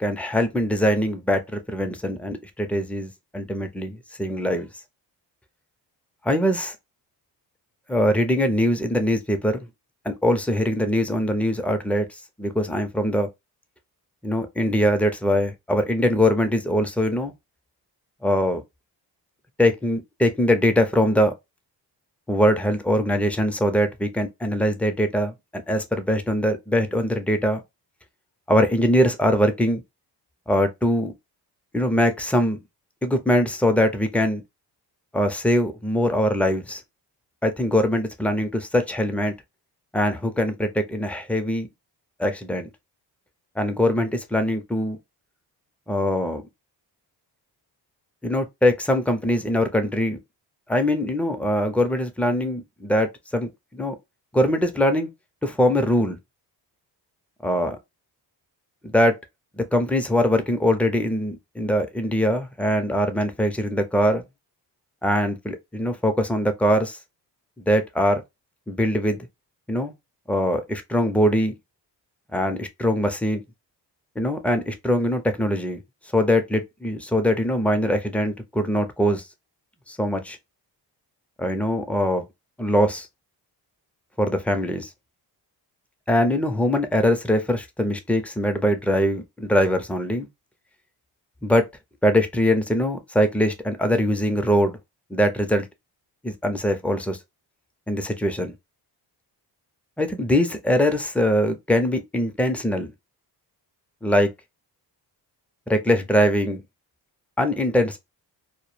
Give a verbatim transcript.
can help in designing better prevention and strategies, ultimately saving lives. I was uh, reading a news in the newspaper and also hearing the news on the news outlets because I'm from the you know India. That's why our Indian government is also you know uh, taking taking the data from the World Health Organization so that we can analyze their data, and as per based on the based on their data, our engineers are working uh, to you know make some equipment so that we can uh, save more our lives. I think government is planning to such helmet and who can protect in a heavy accident, and government is planning to uh, you know take some companies in our country. I mean you know uh, government is planning that some you know government is planning to form a rule uh, that the companies who are working already in in the India and are manufacturing the car and will, you know focus on the cars that are built with you know uh, a strong body and strong machine, you know and strong you know technology, so that lit, so that you know minor accident could not cause so much uh, you know uh, loss for the families. And you know human errors refers to the mistakes made by drive drivers only, but pedestrians, you know cyclists and other using road, that result is unsafe also in the situation. I think these errors uh, can be intentional, like reckless driving, unintentional